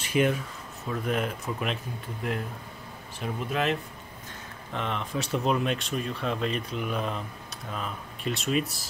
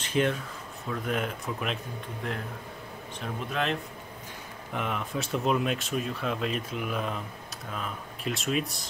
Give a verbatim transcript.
here for the for connecting to the servo drive. Uh, first of all, make sure you have a little uh, uh, kill switch